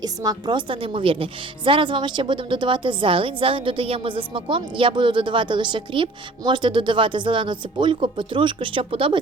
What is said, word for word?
І смак просто неймовірний. Зараз з вами ще будемо додавати зелень. Зелень додаємо за смаком. Я буду додавати лише кріп. Можете додавати зелену цибульку, петрушку, що подобається.